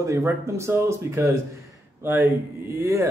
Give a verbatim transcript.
they wreck themselves because, like, yeah.